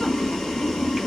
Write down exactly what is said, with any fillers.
(no speech)